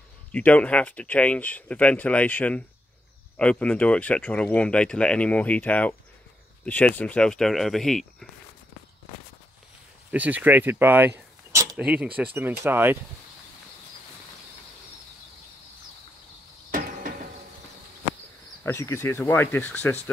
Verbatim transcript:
You don't have to change the ventilation, open the door, et cetera on a warm day to let any more heat out. The sheds themselves don't overheat. This is created by the heating system inside. As you can see, it's a wide disc system.